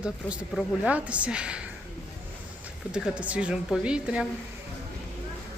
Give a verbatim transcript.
Туди просто прогулятися, подихати свіжим повітрям.